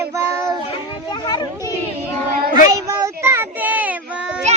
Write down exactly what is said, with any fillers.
देव